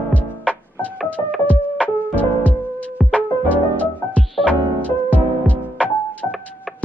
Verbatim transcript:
(no speech)